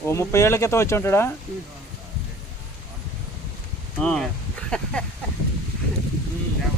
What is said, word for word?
ఓ ముప్పై ఏళ్ళ క్రితం వచ్చి ఉంటాడా?